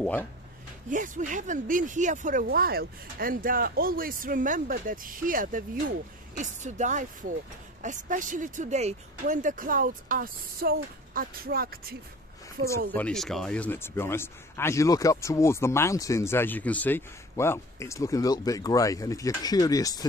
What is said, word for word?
A while? Yes, we haven't been here for a while, and uh, always remember that here the view is to die for, especially today when the clouds are so attractive for it's all the people. It's a funny sky, isn't it, to be honest? As you look up towards the mountains, as you can see, well, it's looking a little bit grey, and if you're curious to